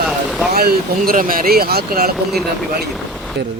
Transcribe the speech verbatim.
வால் பொங்குற மாதிரி ஆக்களால் பொங்கி நம்பி வலிக்குது.